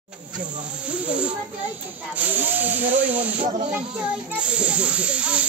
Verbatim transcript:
chơi